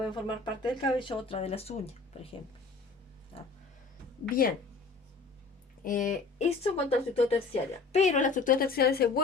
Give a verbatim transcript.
Pueden formar parte del cabello, otra de las uñas, por ejemplo. ¿No? Bien, eh, eso en cuanto a la estructura terciaria, pero la estructura terciaria se vuelve